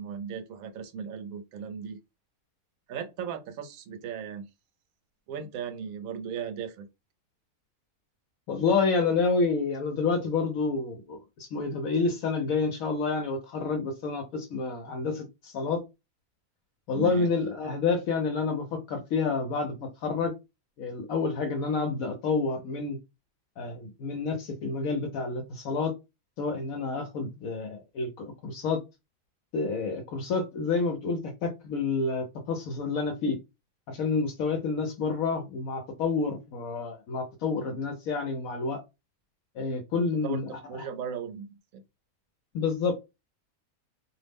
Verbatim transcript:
معدات وحاجات رسم القلب والكلام دي، حاجات تبع التخصص بتاعي يعني. وانت يعني برضو ايه اهدافك؟ والله انا ناوي، انا دلوقتي برضو اسمه ايه ده، بقالي السنه الجايه ان شاء الله يعني واتخرج، بس انا قسم هندسه اتصالات. والله تمام. من الاهداف يعني اللي انا بفكر فيها بعد ما اتخرج، اول حاجه ان انا ابدا اطور من آه، من نفسي في المجال بتاع الاتصالات، سواء ان انا اخد آه، الكورسات، آه، كورسات زي ما بتقول تحتك بالتخصص اللي انا فيه، عشان مستويات الناس بره، ومع تطور آه، مع تطور الناس يعني، ومع الوقت آه، تطور كل التكنولوجيا بره وال... بالظبط.